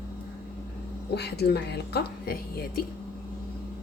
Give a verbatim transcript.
واحد المعلقه ها هي هذه